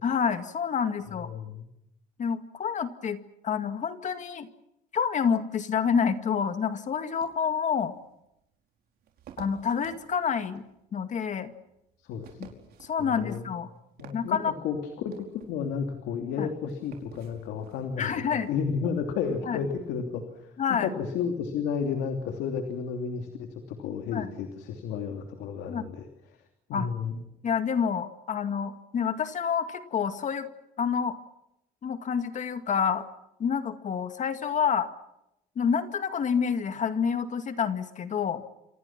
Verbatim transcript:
はい、そうなんですうよ。ん。でも、こういうのって、あの、本当に興味を持って調べないと、なんかそういう情報も、あの、たどり着かないので、そうですよそうなんですね。よ。なかなか、なんかこう聞こえてくるのはなんかこうやはい、やこしいとかなんかわかんないとかってはい、いうような声が聞はい、こえてくると、はい、深く知ろうとしないでなんかそれだけ鵜呑みにしてちょっとこうヘはい、ジテートしてしまうようなところがあるはい。ので、うあ、ん、いや、でも、あの、ね、私も結構そういう、あの、もう感じというか、なんかこう、最初は、なんとなくのイメージで始めようとしてたんですけど、